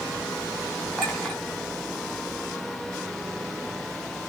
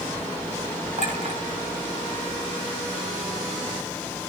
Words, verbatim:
(no speech)